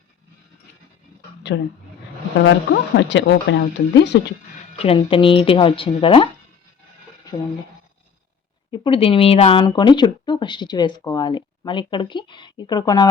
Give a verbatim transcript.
చూడండి ఇక్కడ వరకు వచ్చే ఓపెన్ అవుతుంది స్విచ్. చూడండి ఇంత నీట్గా వచ్చింది కదా. చూడండి ఇప్పుడు దీని మీద ఆనుకొని చుట్టూ ఒక స్టిచ్ వేసుకోవాలి. మళ్ళీ ఇక్కడికి ఇక్కడ కొన